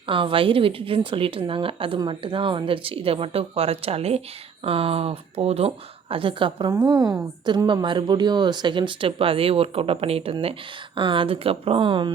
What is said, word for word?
வயிறு விட்டுட்டுன்னு சொல்லிட்டு இருந்தாங்க. அது மட்டும்தான் வந்துடுச்சு. இதை மட்டும் குறைச்சாலே போதும். அதுக்கப்புறமும் திரும்ப மறுபடியும் செகண்ட் ஸ்டெப் அதே ஒர்க் அவுட்டாக பண்ணிகிட்டு இருந்தேன். அதுக்கப்புறம்